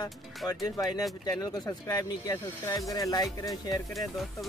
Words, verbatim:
और जिस भाई ने चैनल को सब्सक्राइब नहीं किया सब्सक्राइब करें, लाइक करें, शेयर करें दोस्तों।